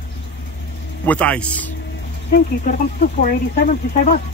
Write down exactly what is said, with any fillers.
with ice. Thank you. Here comes to four eighty-seven. Please, I bus.